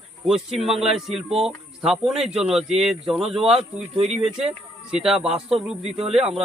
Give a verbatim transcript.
পশ্চিমবাংলায় শিল্প স্থাপনের জন্য যে জনজোয়ার তৈরি হয়েছে সেটা বাস্তব রূপ দিতে হলে আমরা